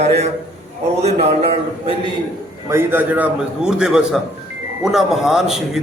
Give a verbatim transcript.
ਆ ਰਿਹਾ ਔਰ ਉਹਦੇ ਨਾਲ ਨਾਲ ਪਹਿਲੀ ਮਈ ਦਾ ਜਿਹੜਾ ਮਜ਼ਦੂਰ ਦਿਵਸ ਆ ਉਹਨਾਂ ਮਹਾਨ ਸ਼ਹੀਦ